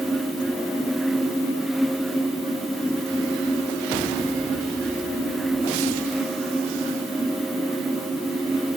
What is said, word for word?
(no speech)